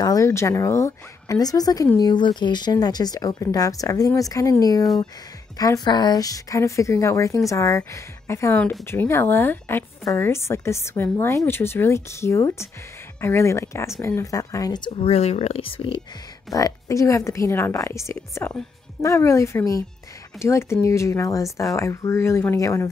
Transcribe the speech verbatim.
Dollar General, and this was like a new location that just opened up, so everything was kind of new, kind of fresh, kind of figuring out where things are. I found Dreamella at first, like the swim line, which was really cute. I really like Jasmine of that line. It's really, really sweet. But they do have the painted on bodysuit, so not really for me. I do like the new Dreamellas though. I really want to get one of